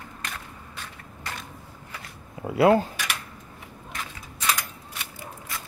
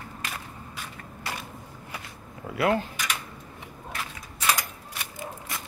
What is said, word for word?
There we go.